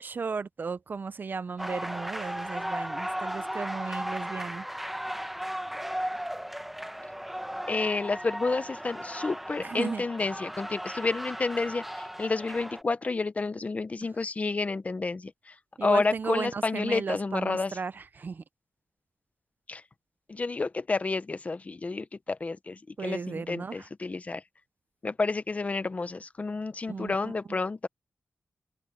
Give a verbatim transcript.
short o como se llaman, bermudas, esas vainas. Tal vez quedó muy lesbiana. Eh, las bermudas están súper en tendencia. continu- Estuvieron en tendencia en el dos mil veinticuatro y ahorita en el dos mil veinticinco siguen en tendencia. Igual Ahora tengo con las buenos pañoletas gemelos para amarradas. mostrar. Yo digo que te arriesgues, Sofi. Yo digo que te arriesgues y que las Puede ser, ¿no? intentes utilizar. Me parece que se ven hermosas. Con un cinturón de Mm, pronto.